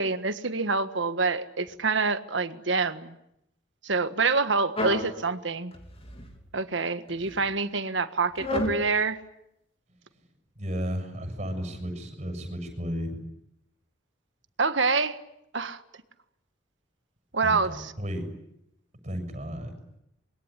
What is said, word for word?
and this could be helpful, but it's kind of like dim. So, but it will help. At least it's something. Okay. Did you find anything in that pocket over there? Yeah, I found a switch, a switchblade. Okay. Oh, thank God. What else? Wait. Thank God.